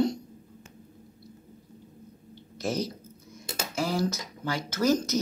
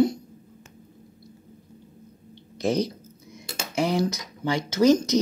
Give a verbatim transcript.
Okay, and my twenty